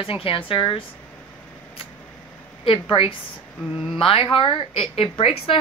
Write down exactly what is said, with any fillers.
and Cancers, it breaks my heart. It, it breaks my